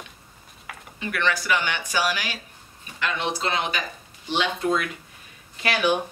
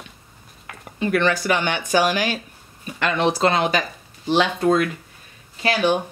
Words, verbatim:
We're gonna rest it on that selenite. I don't know what's going on with that leftward candle.